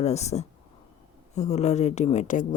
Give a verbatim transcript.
আছে, এগুলো রেডিমেড একবার